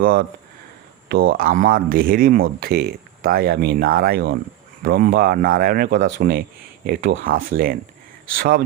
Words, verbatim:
তো আমার দেহেরই মধ্যে, তাই আমি নারায়ণ। ব্রহ্মা নারায়ণের কথা শুনে একটু হাসলেন। সব